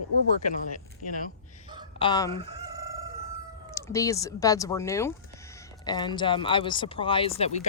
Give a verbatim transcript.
we're working on it, you know. Um, these beds were new, and um, I was surprised that we got